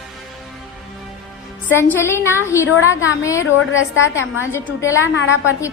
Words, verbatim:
સંજેલીના હિરોડા ગામે રોડ રસ્તા તેમજ તૂટેલા નાળા પરથી